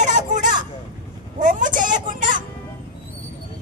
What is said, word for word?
కూడా ఒమ్ము చేయకుండా